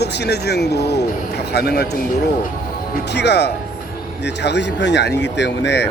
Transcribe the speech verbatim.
시내 주행도 다 가능할 정도로 키가 이제 작으신 편이 아니기 때문에